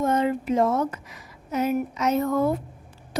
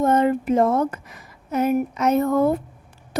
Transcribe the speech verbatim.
our blog, and I hope